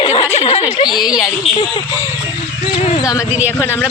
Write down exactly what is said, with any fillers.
দেখতে পারে না আর কি, এই আর কি। তো আমার দিদি এখন আমরা